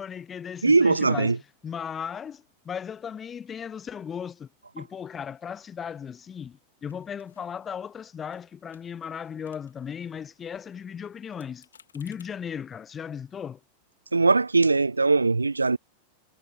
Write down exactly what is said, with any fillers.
desses Sim, festivais. Mas, mas eu também entendo o seu gosto. E, pô, cara, para cidades assim, eu vou falar da outra cidade que para mim é maravilhosa também, mas que essa divide opiniões. O Rio de Janeiro, cara. Você já visitou? Eu moro aqui, né? Então, Rio de Janeiro